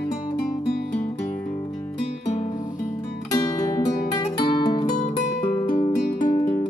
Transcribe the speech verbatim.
(no speech)